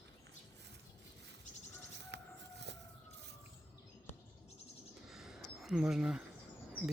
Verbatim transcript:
Можна